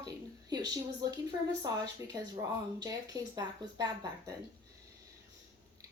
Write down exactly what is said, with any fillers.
He, she was looking for a massage because wrong, J F K's back was bad back then.